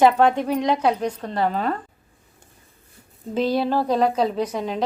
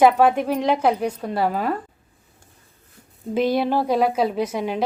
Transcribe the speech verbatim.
చపాతీ పిండిలా కలిపేసుకుందాము. బియ్యం ఒక ఇలా కలిపేసానండి.